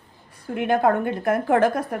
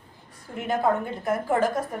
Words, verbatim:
सुरीनं काढून घेतलं कारण कडक असतात